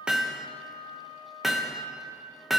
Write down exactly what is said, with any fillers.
(no speech)